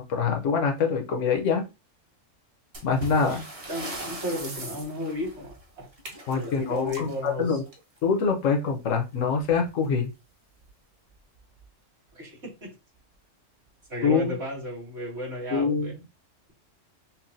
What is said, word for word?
Pero ajá, tú ganaste, te doy comida y ya. Más nada. Pero porque no unos audífonos. Porque no, cómpratelo. Tú te los puedes comprar, no seas cují. O sea, que lo que te pasa, bueno, ya, güey.